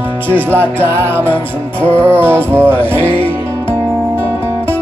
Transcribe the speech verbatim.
just like diamonds and pearls, but hey,